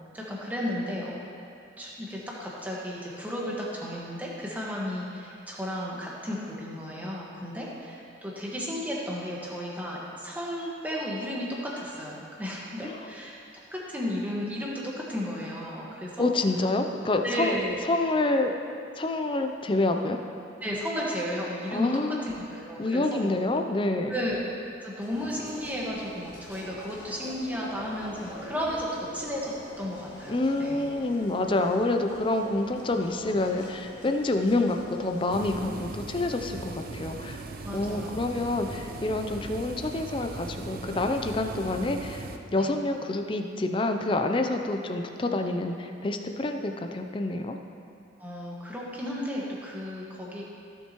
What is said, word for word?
약간 그랬는데 어 이렇게 딱 갑자기 이제 그룹을 딱 정했는데 그 사람이 저랑 같은 그룹인 거예요. 근데 또 되게 신기했던 게 저희가 성 빼고 이름이 똑같았어요. 그랬는데 똑같은 이름 이름도 똑같은 거예요. 어 그래서 진짜요? 그러니까 성 네. 성을 성을 제외하고요? 네. 성을 제외하고 이름이 아 똑같은 거예요. 그래서 의외인데요? 네. 네. 그래서 너무 신기해 가지고 막 저희가 그것도 신기하다 하면서 막 그러면서 더 친해졌던 것 같아요. 네. 음 맞아요. 아무래도 그런 공통점이 있으면은 왠지 운명 같고 더 마음이 가고 더 친해졌을 것 같아요. 어 맞아요. 그러면 이런 좀 좋은 첫인상을 가지고 그 남은 기간 동안에 여섯 명 그룹이 있지만 그 안에서도 좀 붙어 다니는 베스트 프렌드가 되었겠네요. 어 그렇긴 한데 또 그 거기